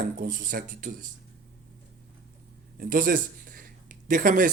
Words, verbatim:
con sus actitudes. Entonces, déjame